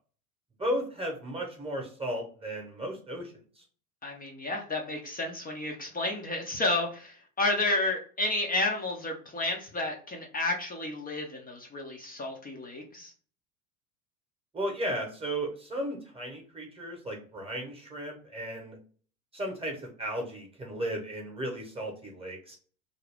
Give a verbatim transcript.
Both have much more salt than most oceans. I mean, yeah, that makes sense when you explained it. So, are there any animals or plants that can actually live in those really salty lakes? Well, yeah, so some tiny creatures like brine shrimp and some types of algae can live in really salty lakes.